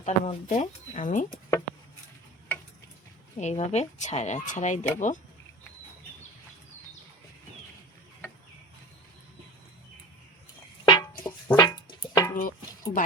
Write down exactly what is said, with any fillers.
তার মধ্যে আমি এইভাবে ছাড়া ছাড়াই দেব। পুরো